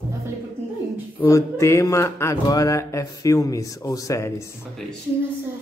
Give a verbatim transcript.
Eu falei por trinta e um. O tema agora é filmes ou séries. Filme é série.